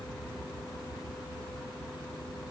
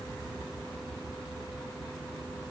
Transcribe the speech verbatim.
(no speech)